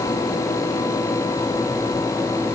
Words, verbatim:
(no speech)